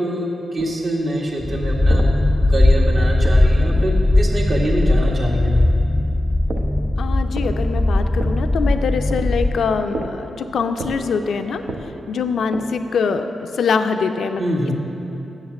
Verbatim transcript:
किस नए क्षेत्र में अपना करियर बनाना चाह रही हैं या फिर किस नए करियर में जाना चाह रही हैं? आ, जी अगर मैं बात करूँ ना तो मैं दरअसल लाइक जो काउंसलर्स होते हैं ना जो मानसिक अ, सलाह देते हैं हुँ, मतलब हुँ।